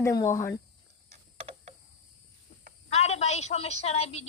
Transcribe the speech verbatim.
মোহন। আরে ভাই সমস্যা নাই।